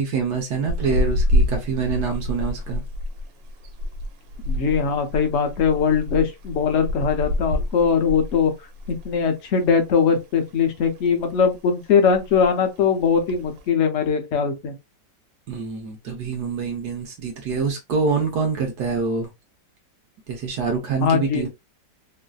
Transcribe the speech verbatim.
Famous है ना player उसकी, काफी मैंने नाम सुना है उसका। जी हाँ, सही बात है। वर्ल्ड बेस्ट बॉलर कहा जाता है उनको, और वो तो इतने अच्छे डेथ ओवर स्पेशलिस्ट है कि मतलब उनसे रन चुराना तो बहुत ही मुश्किल है मेरे ख्याल से। हम्म, तभी मुंबई इंडियंस जीत रही है। उसको ओन कौन करता है वो, जैसे शाहरुख खान हाँ की भी जी। टीम।